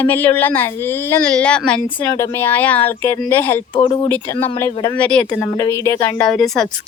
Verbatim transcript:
ടൈമിലുള്ള നല്ല നല്ല മനസ്സിനുടമയായ ആൾക്കാരുടെ ഹെൽപ്പോട് കൂടിയിട്ടാണ് നമ്മൾ ഇവിടം വരെ എത്തുന്നത്. നമ്മുടെ വീഡിയോ കണ്ട ഒരു സബ്സ്